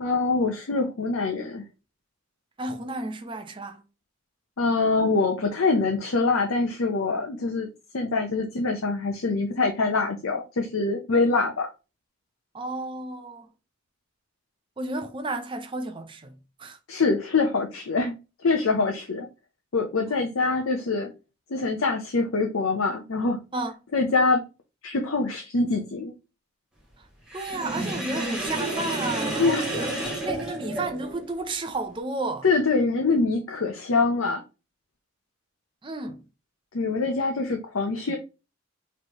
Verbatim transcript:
嗯，我是湖南人。哎，湖南人是不是爱吃辣？嗯，我不太能吃辣，但是我就是现在就是基本上还是离不太开辣椒，就是微辣吧。哦，我觉得湖南菜超级好吃。是是好吃，确实好吃。我我在家就是之前假期回国嘛，然后嗯，在家吃胖十几斤。对呀，而且我觉得很下饭啊，然后配那个米饭，你就会多吃好多。对对，人的米可香了。嗯，对，我在家就是狂炫。